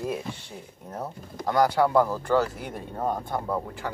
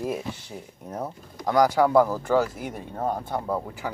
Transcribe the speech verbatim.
Shit, shit, you know? I'm not talking about no drugs either, you know? I'm talking about we're trying